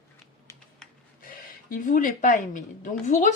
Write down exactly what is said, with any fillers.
Il ne voulait pas aimer. Donc vous